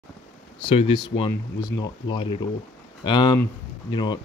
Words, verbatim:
So this one was not light at all. Um, you know what,